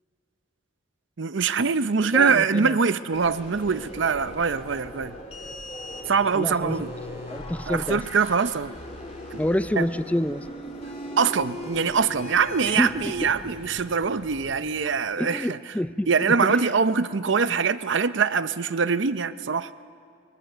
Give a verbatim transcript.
م مش عارف المشكلة دماغي وقفت والله العظيم دماغي وقفت لا لا غيّر، غيّر، غيّر. صعبة أوي، لا صعبة خلاص أوي. انت أنا خسرت خسرت كده خلاص أهو. ماوريسيو بوتشيتينو مثلًا. أصلًا، يعني أصلًا يا عمي، يا عمي، يا عمي مش للدرجة دي يعني يعني أنا معلوماتي آه ممكن تكون قوية في حاجات وحاجات لأ، بس مش مدربين يعني الصراحة.